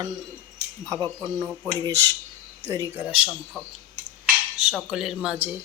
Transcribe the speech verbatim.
ভাবাপন্ন পরিবেশ তৈরি করা সম্ভব। সকলের মাঝে